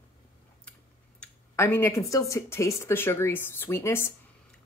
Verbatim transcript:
I mean, I can still t taste the sugary sweetness,